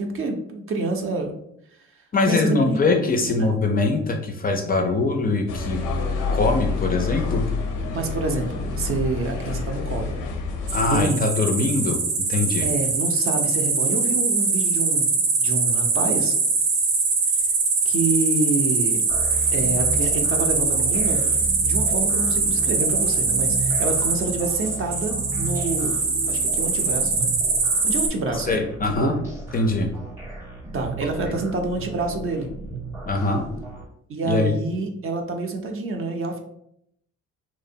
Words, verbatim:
Porque criança... Mas eles não vê que se movimenta, que faz barulho e que come, por exemplo? Mas, por exemplo, se a criança tá no colo. Ah, e tá dormindo? Entendi. É, não sabe ser reborn. Eu vi um, um vídeo de um, de um rapaz que é, a, ele tava levando a menina de uma forma que eu não consigo descrever pra você, né? Mas ela como se ela estivesse sentada no... Acho que aqui é o antebraço, né? Onde é o antebraço? Sei, aham, uh-huh. Entendi. Tá, ela tá sentada no antebraço dele. Aham. Uh-huh. E, e aí, aí ela tá meio sentadinha, né? E ela